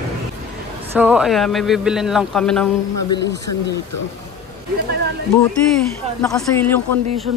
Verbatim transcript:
So, ayan, may bibilin lang kami ng mabilisan dito. Buti, nakasale yung condition